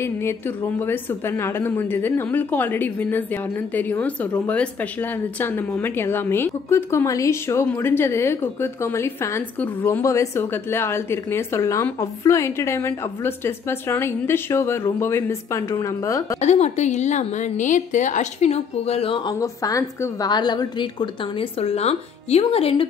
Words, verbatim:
நேத்து ரொம்பவே சூப்பர் நடந்து முடிஞ்சது. நம்மளுக்கு ஆல்ரெடி வின்னர்ஸ் யாருன்னு தெரியும். ஸோ ரொம்பவே ஸ்பெஷலாக இருந்துச்சு அந்த மொமெண்ட் எல்லாமே. குக் வித் கோமாளி ஷோ முடிஞ்சது. குக் வித் கோமாளி ஃபேன்ஸ்க்கு ரொம்பவே சோகத்தில் ஆழ்த்திருக்குன்னே சொல்லலாம். அவ்வளோ என்டர்டைன்மெண்ட், அவ்வளோ ஸ்ட்ரெஸ் பஸ்டரான இந்த ஷோவை ரொம்பவே மிஸ் பண்றோம் நம்ம. அது மட்டும் இல்லாம நேத்து அஸ்வினும் புகழும் அவங்க ஃபேன்ஸ்க்கு வேற லெவல் ட்ரீட் கொடுத்தாங்கன்னே சொல்லலாம். இவங்க ரெண்டு